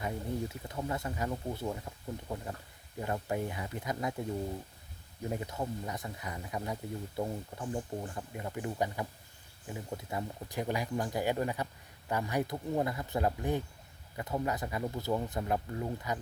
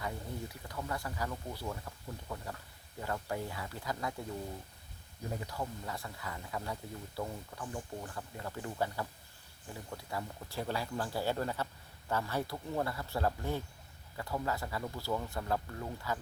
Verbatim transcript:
ถ่ายนี้อยู่ที่กระท่อมละสังขารหลวงปู่สวงนะครับคุณทุกคนครับเดี๋ยวเราไปหาพี่ทัศน์น่าจะอยู่อยู่ในกระท่อมละสังขารนะครับน่าจะอยู่ตรงกระท่อมหลวงปู่นะครับเดี๋ยวเราไปดูกันครับอย่าลืมกดติดตามกดแชร์กดไลค์ให้กำลังใจแอดด้วยนะครับตามให้ทุกงวดนะครับสำหรับเลขกระท่อมละสังขารหลวงปู่สวงสำหรับลุงทัศน์